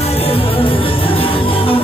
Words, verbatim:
(no speech)